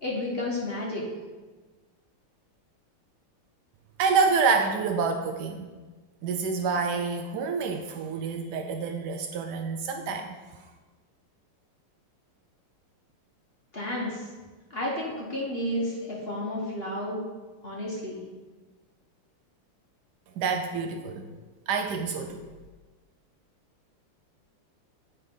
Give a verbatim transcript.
it becomes magic. I love your attitude about cooking. This is why homemade food is better than restaurants sometimes. Thanks. I think cooking is a form of love, honestly. That's beautiful. I think so too.